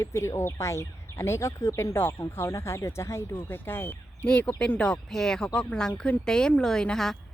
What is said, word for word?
ลิปวิดีโอไปอันนี้ก็คือเป็นดอกของเขานะคะเดี๋ยวจะให้ดูใกล้ๆนี่ก็เป็นดอกแพรเขาก็กำลังขึ้นเต็มเลยนะคะ